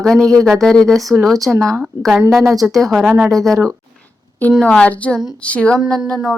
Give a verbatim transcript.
ಮಗನಿಗೆ ಗದರಿದ ಸುಲೋಚನಾ ಗಂಡನ ಜೊತೆ ಹೊರ ನಡೆದರು. ಇನ್ನು ಅರ್ಜುನ್ ಶಿವಂನನ್ನು ನೋಡಿ